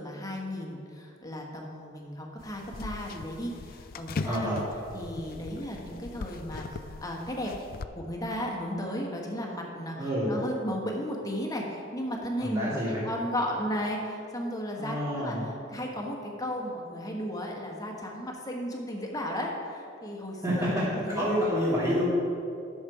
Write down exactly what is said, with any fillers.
là hai nghìn là tầm mình học cấp hai, cấp ba gì đấy đi. Ở cấp ba À. thì đấy là những cái thời mà à, cái đẹp của người ta ấy, hướng tới đó chính là mặt à, nó hơi Ừ. bầu bĩnh một tí này, nhưng mà thân Ừm, hình là thì gì vậy? thon gọn này, xong rồi là da cũng là Ồ! hay có một cái câu mà mọi người hay đùa ấy là "Da trắng mặt xinh, chung tình dễ bảo" đấy. Thì hồi xưa thì mình thấy Có cái câu như vậy luôn?